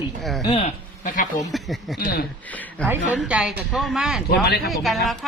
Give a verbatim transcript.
เออนะครับผมใครสนใจก็โทรมาโทรมาเลยครับผม